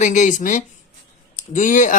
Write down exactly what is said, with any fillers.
करेंगे इसमें जो ये